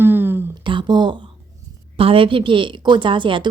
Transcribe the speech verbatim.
อืมဒါပေါ့ဘာပဲဖြစ်ဖြစ်ကိုကြားစရာ